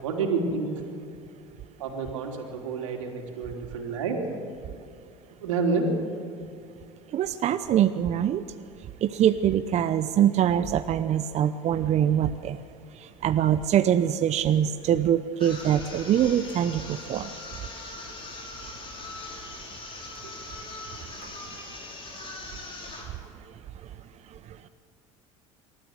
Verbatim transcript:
What did you think of the concept, the whole idea of exploring different lives would have lived? It was fascinating, right? It hit me because sometimes I find myself wondering what if about certain decisions the book gave that a really tangible form.